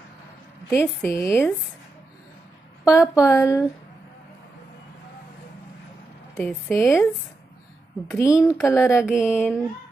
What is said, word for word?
This is purple. This is green color again.